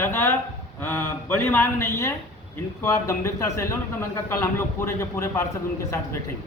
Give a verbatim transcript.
ज़्यादा बड़ी मांग नहीं है, इनको आप गंभीरता से लो। तो मैंने कहा कल हम लोग पूरे के पूरे पार्षद उनके साथ बैठेंगे।